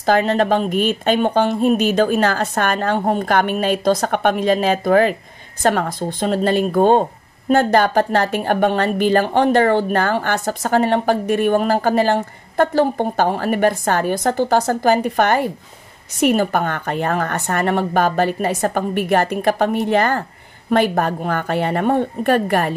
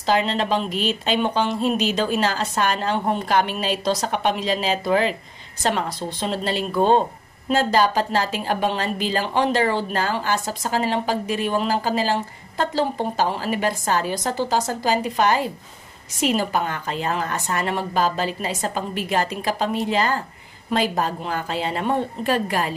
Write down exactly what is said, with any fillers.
star na nabanggit ay mukhang hindi daw inaasahan ang homecoming na ito sa Kapamilya Network sa mga susunod na linggo, na dapat nating abangan bilang on the road na ang ASAP sa kanilang pagdiriwang ng kanilang tatlumpung taong anibersaryo sa two thousand twenty-five. Sino pa nga kaya ang aasahan na magbabalik na isa pang bigating kapamilya? May bago nga kaya na magagali